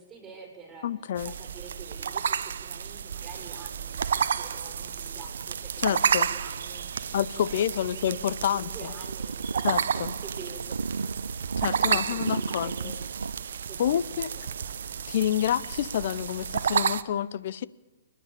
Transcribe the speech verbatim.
queste idee per okay. far capire che invece effettivamente magari hanno un viaggio perché certo. ha il suo peso, le sue importanze. Certo. Certo, no, sono d'accordo. Comunque ti ringrazio, è stata una conversazione molto molto piacevole.